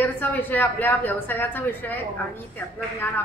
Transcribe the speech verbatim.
विषय आपल्या व्यवसायाचा विषय आणि त्यातलं ज्ञान